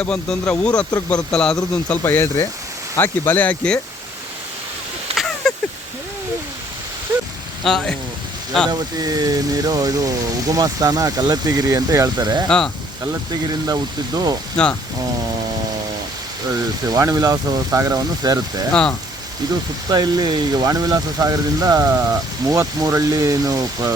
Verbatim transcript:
ಬಂತು ಅಂದ್ರೆ ಊರು ಹತ್ರಕ್ಕೆ ಬರುತ್ತಲ್ಲ ಅದ್ರದ್ದು ಒಂದು ಸ್ವಲ್ಪ ಹೇಳ್ರಿ. ಹಾಕಿ ಬಲೆ ಹಾಕಿ. ವೇದಾವತಿ ನೀರು ಇದು ಉಗಮ ಸ್ಥಾನ ಕಲ್ಲತ್ತಿಗಿರಿ ಅಂತ ಹೇಳ್ತಾರೆ. ಕಲ್ಲತ್ತಿಗಿರಿಯಿಂದ ಹುಟ್ಟಿದ್ದು ವಾಣಿವಿಲಾಸ ಸಾಗರವನ್ನು ಸೇರುತ್ತೆ. ಇದು ಸುತ್ತ ಇಲ್ಲಿ ಈಗ ವಾಣಿವಿಲಾಸ ಸಾಗರದಿಂದ ಮೂವತ್ತ್ಮೂರು ಹಳ್ಳಿ